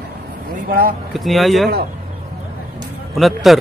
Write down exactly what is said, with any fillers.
कितनी आई है? उनहत्तर।